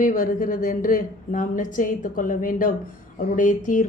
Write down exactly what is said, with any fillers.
வருகிறது என்று நாம் நிச்சயித்துக் கொள்ள வேண்டும். அவருடைய தீர்வு